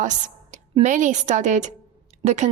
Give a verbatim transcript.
Melistadid, the